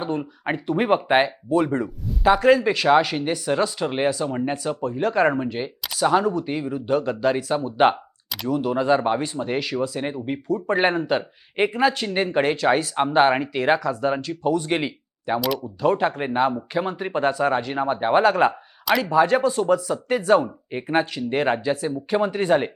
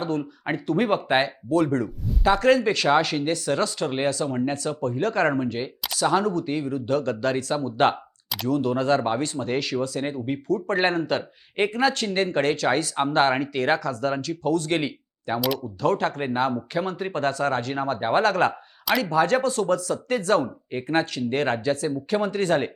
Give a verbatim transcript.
आणि तुम्ही बघताय बोलबिडू. ठाकरेंपेक्षा शिंदे सरस ठरले असं म्हणण्याचं पहिलं कारण म्हणजे सहानुभूती विरुद्ध गद्दारीचा मुद्दा. जून दोन हजार बावीस मध्ये शिवसेनेत उभी फूट पडल्यानंतर एकनाथ शिंदेंकडे चाळीस आमदार आणि तेरा खासदारांची फौज गेली. त्यामुळे उद्धव ठाकरेंना मुख्यमंत्री पदाचा राजीनामा द्यावा लागला आणि भाजपसोबत सत्तेत जाऊन एकनाथ शिंदे राज्याचे मुख्यमंत्री झाले.